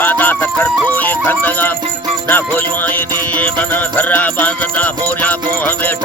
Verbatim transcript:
आदात करतो ये खंदगा ना खोजवाए दे बना धरा बांधता मोरिया को हमें